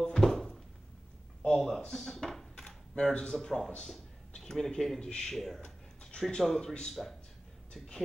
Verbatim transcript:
all of us. Marriage is a promise to communicate and to share, to treat each other with respect, to care.